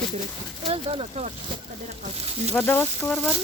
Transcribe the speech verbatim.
Öldü ana, tamam. Водолазкалар бар ма?